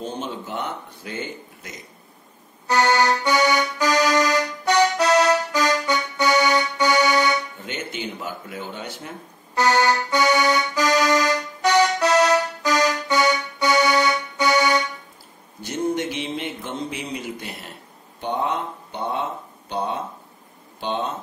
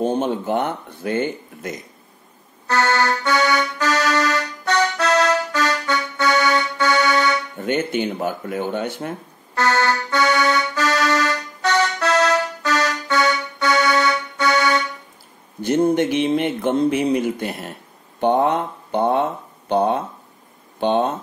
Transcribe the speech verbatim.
कोमल गा रे रे। रे तीन बार प्ले हो रहा है इसमें। जिंदगी में गम भी मिलते हैं, पा पा पा पा